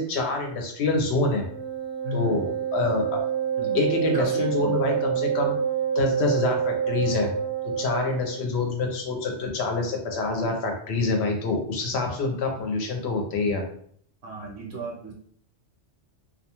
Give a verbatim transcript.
चार industrial zone हैं, तो अ, एक-एक इंडस्ट्रियल काफ़ी। ज़ोन में भाई कम से कम दस दस हज़ार फैक्ट्रीज़ हैं। तो चार इंडस्ट्रियल ज़ोन्स में तो सोच सकते हो चालीस से पचास हज़ार फैक्ट्रीज़ हैं भाई, तो उस हिसाब से उनका पॉल्यूशन तो होता ही है। हाँ, ये तो आप